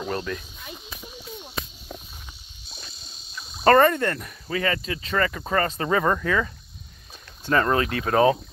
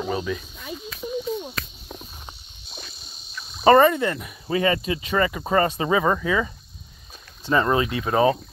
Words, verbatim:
will be. Alrighty then, we had to trek across the river here. It's not really deep at all.